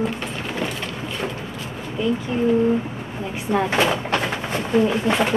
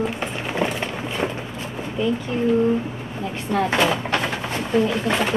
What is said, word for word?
Thank you. Next natin. Ito yung isa sa